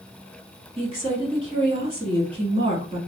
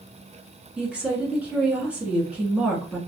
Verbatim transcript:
The excitable curiosity of King Mark by